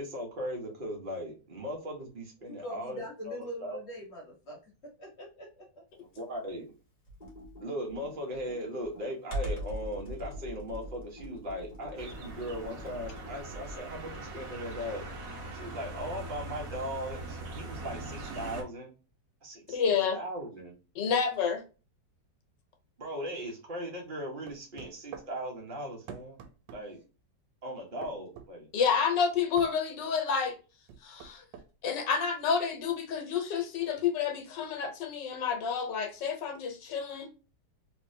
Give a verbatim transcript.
It's so crazy because like motherfuckers be spending all that the middle of the day, motherfucker. Right. Look, motherfucker had look. They, I had um, nigga. I seen a motherfucker. She was like, I asked the girl one time. I, I said, how much you spend on that? She was like, oh, I bought my dog. He was like six thousand. I said, six thousand. Yeah. Never. Bro, that is crazy. That girl really spent six thousand dollars for him, like on a dog. Like, yeah, I know people who really do it. Like, and, and I know they do because you should see the people that be coming up to me and my dog. Like, say if I'm just chilling